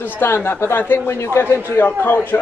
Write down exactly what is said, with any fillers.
understand that, but I think when you get into your culture